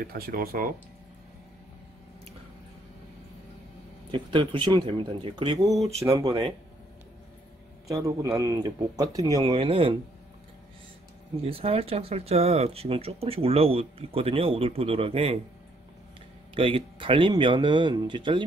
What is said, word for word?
다시 넣어서 이제 그대로 두시면 됩니다. 이제 그리고 지난번에 자르고 난 이제 목 같은 경우에는 이게 살짝 살짝 지금 조금씩 올라오고 있거든요. 오돌토돌하게. 그러니까 이게 달린 면은 이제 잘린